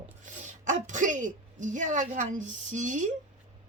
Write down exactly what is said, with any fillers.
Après, il y a la grande ici.